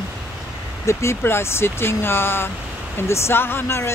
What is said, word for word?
The people are sitting uh, in the Sahana